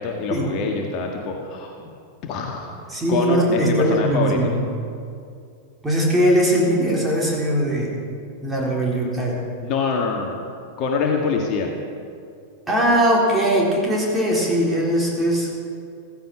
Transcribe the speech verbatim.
y lo jugué y yo estaba tipo, Sí, no es Connor que la es mi historia es personaje favorito. buenísima. Pues es que él es el líder, ¿sabes? El líder de la rebelión. Ay. No, no, no, no, no. Connor es el policía. Ah, ok. ¿Qué crees que sí? Él es, es